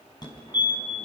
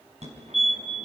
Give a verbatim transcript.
(no speech)